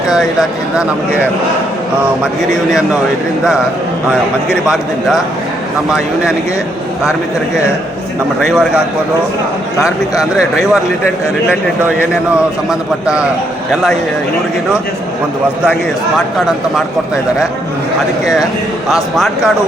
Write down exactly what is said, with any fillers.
ಇಲಾಖೆಯಿಂದ ನಮಗೆ ಮಧುಗಿರಿ ಯೂನಿಯನ್ ಇದರಿಂದ ಮಧುಗಿರಿ ಭಾಗದಿಂದ ನಮ್ಮ ಯೂನಿಯನ್ಗೆ ಕಾರ್ಮಿಕರಿಗೆ ನಮ್ಮ ಡ್ರೈವರ್ಗೆ ಆಗ್ಬೋದು ಕಾರ್ಮಿಕ ಅಂದರೆ ಡ್ರೈವರ್ ರಿಲೇಟೆಡ್ ರಿಲೇಟೆಡ್ ಏನೇನೋ ಸಂಬಂಧಪಟ್ಟ ಎಲ್ಲ ಇವ್ರಿಗೂ ಒಂದು ಹೊಸದಾಗಿ ಸ್ಮಾರ್ಟ್ ಕಾರ್ಡ್ ಅಂತ ಮಾಡಿಕೊಡ್ತಾ ಇದ್ದಾರೆ. ಅದಕ್ಕೆ ಆ ಸ್ಮಾರ್ಟ್ ಕಾರ್ಡು